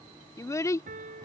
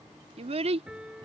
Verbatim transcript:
You ready?